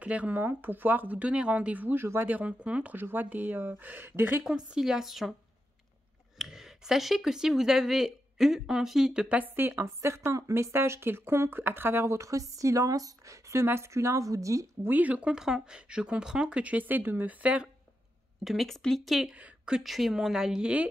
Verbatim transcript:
clairement pouvoir vous donner rendez-vous. Je vois des rencontres, je vois des, euh, des réconciliations. Sachez que si vous avez eu envie de passer un certain message quelconque à travers votre silence, ce masculin vous dit « Oui, je comprends. Je comprends que tu essaies de me faire, de m'expliquer que tu es mon allié